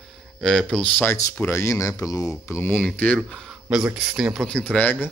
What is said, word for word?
é, pelos sites por aí, né? Pelo, pelo mundo inteiro. Mas aqui você tem a pronta entrega.